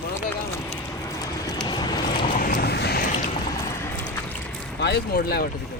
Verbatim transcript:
पायच मोडलाय वाटतं तिथे.